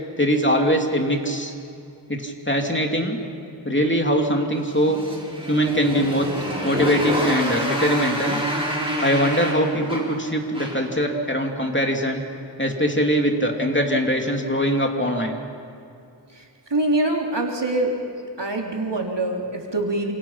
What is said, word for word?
there is always a mix. It's fascinating, really, how something so human can be more motivating and uh, detrimental. I wonder how people could shift the culture around comparison, especially with the younger generations growing up online. I mean, you know, I would say I do wonder if the way